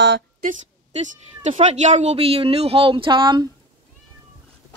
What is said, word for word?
Uh, this, this, the front yard will be your new home, Tom.